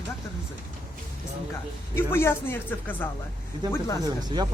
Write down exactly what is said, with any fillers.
редактор газети ес ем ка. І в поясненнях це вказала. Будь ласка.